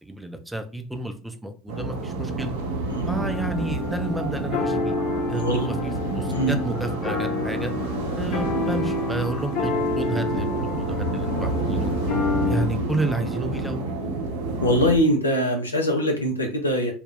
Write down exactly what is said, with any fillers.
تجيب لنفسها فيه طول ما الفلوس موجودة ما فيش مشكلة. فيعني ده المبدأ اللي أنا ماشي بيه، آآ طول ما في فلوس، جات مكافأة، جات حاجة، آآ بامشي باقول لهم خُد، خُد هات لي الفلوس، خُد هات اللي أنتم عاوزينه، يعني كل اللي عايزينه بيلاقوه. والله أنت مش عايز أقول لك أنت كده ي